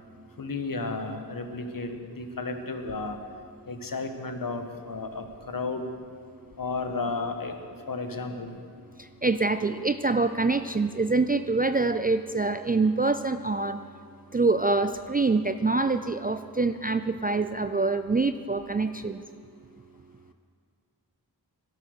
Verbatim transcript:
fully uh, replicate the collective uh, excitement of uh, a crowd, or uh, e- for example. Exactly. It's about connections, isn't it? Whether it's uh, in person or through a screen, technology often amplifies our need for connections.